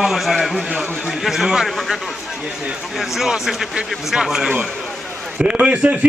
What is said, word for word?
Trebuie să